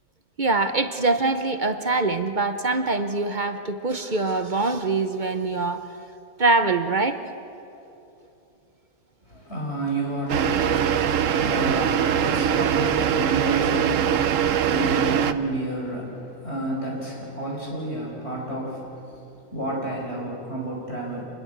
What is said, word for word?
Yeah, it's definitely a challenge, but sometimes you have to push your boundaries when you travel, right? Uh, you are clear. Uh, that's also a part of what I love about travel.